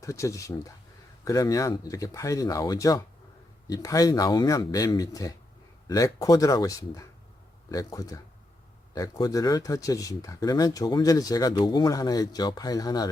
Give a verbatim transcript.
터치해 주십니다. 그러면 이렇게 파일이 나오죠. 이 파일이 나오면 맨 밑에 레코드라고 있습니다. 레코드 레코드를 터치해 주십니다. 그러면 조금 전에 제가 녹음을 하나 했죠. 파일 하나를